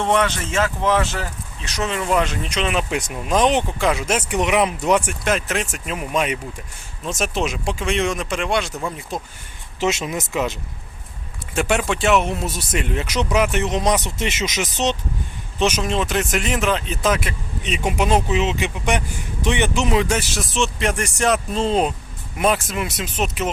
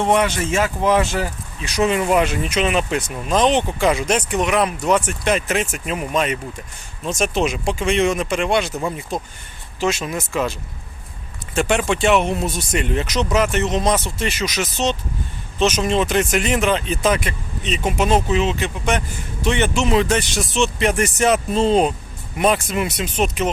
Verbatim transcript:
важить, як важить і що він важить, нічого не написано. На око кажу, десь кілограм двадцять п'ять тридцять в ньому має бути. Ну це теж, поки ви його не переважите, вам ніхто точно не скаже. Тепер по тяговому зусиллю. Якщо брати його масу в тисячу шістсот, то що в нього три циліндра і так як і компоновку його КПП, то я думаю десь шістсот п'ятдесят, ну максимум сімсот кілограмів.